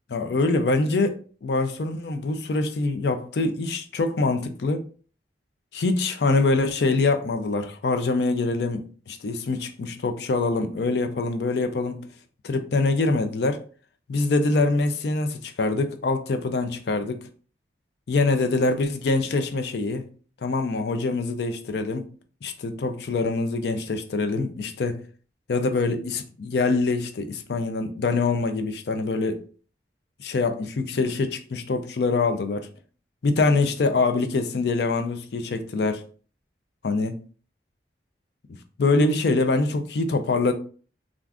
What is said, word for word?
Ya öyle bence Barcelona'nın bu süreçte yaptığı iş çok mantıklı. Hiç hani böyle şeyli yapmadılar. Harcamaya girelim, işte ismi çıkmış topçu alalım, öyle yapalım, böyle yapalım. Triplerine girmediler. Biz dediler Messi'yi nasıl çıkardık? Altyapıdan çıkardık. Yine dediler biz gençleşme şeyi. Tamam mı? Hocamızı değiştirelim. İşte topçularımızı gençleştirelim. İşte ya da böyle is- yerli işte İspanya'dan Dani Olmo gibi işte hani böyle şey yapmış, yükselişe çıkmış topçuları aldılar. Bir tane işte abilik etsin diye Lewandowski'yi çektiler. Hani böyle bir şeyle bence çok iyi toparladı.